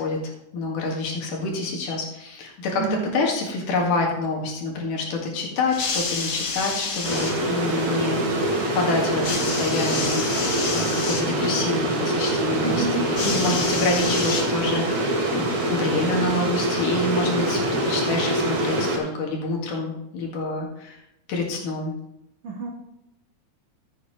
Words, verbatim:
много различных событий сейчас. Ты как-то пытаешься фильтровать новости, например, что-то читать, что-то не читать, чтобы не впадать в это состояние какого-то депрессивного посещения новостей? Или, может быть, ограничиваешь тоже время на новости, или, может быть, предпочитаешь их смотреть только либо утром, либо перед сном? Мгм.